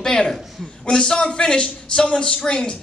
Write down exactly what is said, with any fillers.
banner. When the song finished, someone screamed,